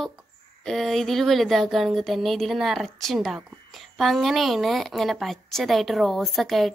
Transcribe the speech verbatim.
ഇതിൽ വലുതാക്കുകയാണെങ്കിൽ തന്നെ ഇതിൽ നിറച്ചുണ്ടാകും. അപ്പം അങ്ങനെയാണ് ഇങ്ങനെ പച്ചതായിട്ട് റോസൊക്കെ ആയിട്ട്